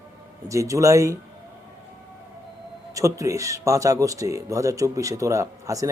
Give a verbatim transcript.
যে জুলাই ছত্রিশ পাঁচ আগস্টে দু হাজার চব্বিশে তোরা হাসিনা